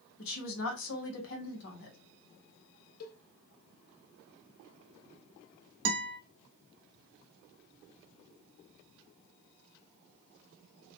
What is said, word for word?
but she was not solely dependent on it.